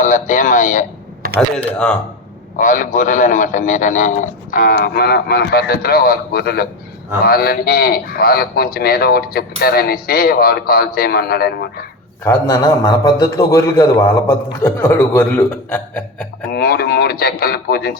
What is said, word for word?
వాళ్ళ తేమయ్యే అదే అదే వాళ్ళు గొర్రెలు అనమాట. మీరనే మన మన పద్ధతిలో వాళ్ళు గొర్రెలు, వాళ్ళని వాళ్ళకు కొంచెం ఏదో ఒకటి చెప్తారనేసి వాడు కాల్ చేయమన్నాడు అనమాట. కాదు నాన్న, మన పద్ధతిలో గొర్రెలు కాదు, వాళ్ళ పద్ధతిలో వాడు గొర్రెలు. మూడు మూడు చెక్కలు పూజించి